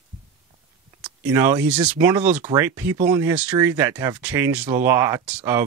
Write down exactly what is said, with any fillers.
You know, he's just one of those great people in history that have changed a lot of